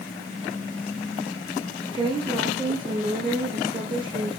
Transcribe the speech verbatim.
During washing, removing, and troubleshooting,